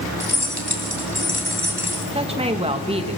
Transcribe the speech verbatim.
Such may well be the